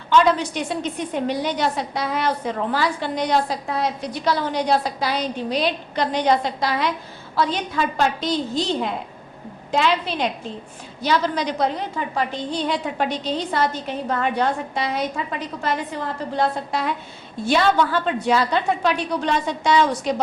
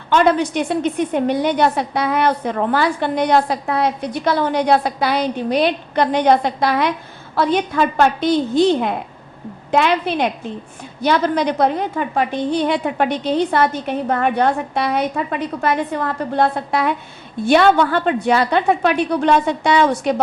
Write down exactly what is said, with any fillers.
Out of station किसी से मिलने जा सकता है, उससे रोमांस करने जा सकता है, फिजिकल होने जा सकता है, इंटीमेट करने जा सकता है, और ये थर्ड पार्टी ही है डेफिनेटली। यहाँ पर मैं देख पा रही हूँ थर्ड पार्टी ही है, थर्ड पार्टी के ही साथ ही कहीं बाहर जा सकता है, थर्ड पार्टी को पहले से वहाँ पे बुला सकता है या वहाँ पर जाकर थर्ड पार्टी को बुला सकता है, उसके बाद